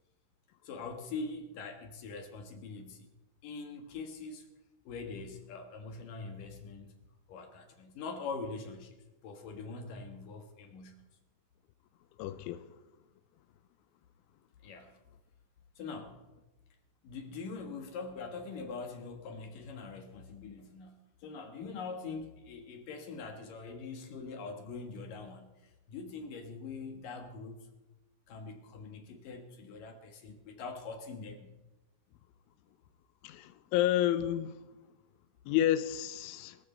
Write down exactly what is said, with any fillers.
So I would say that it's a responsibility in cases where there's uh, emotional investment or attachment. Not all relationships, but for the ones that involve emotions. Okay. Yeah. So now, do, do you we've talked we are talking about you know communication and responsibility now. So now, do you now think a, a person that is already slowly outgrowing the other one, do you think there's a way that growth can be communicated to the other person without hurting them? Um yes,